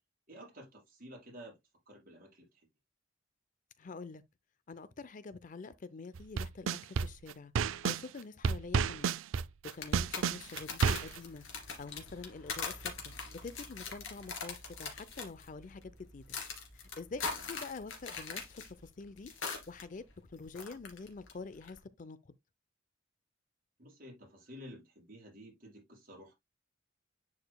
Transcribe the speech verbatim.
إيه أكتر تفصيلة كده بتفكّرِك بالأماكن اللي بتحبيها؟ هاقول لك، أنا أكتر حاجة بتعلّق في دماغي ريحة الأكل في الشارع وصوت الناس حواليّا كمان، وكمان شكل الشبابيك القديمة أو مثلًا الإضاءة الثابتة، بتدّي للمكان طعم خاص كده حتى لو حواليه حاجات جديدة. إزاي إزاي بقى أوفّق بين وصف التفاصيل دي وحاجات تكنولوجية من غير ما القارئ يحس بتناقض؟ بُصّي، التفاصيل اللي بتحبيها دي بتدّي القصة روح،